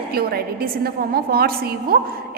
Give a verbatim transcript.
chloride. It is in the form of R C O